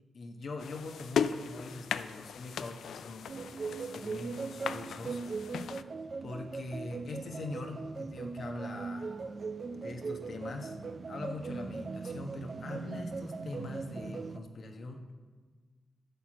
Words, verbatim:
Y yo, yo voto mucho, como dices, que los N K O son porque este señor, creo que habla de estos temas, habla mucho de la meditación, pero habla estos temas de conspiración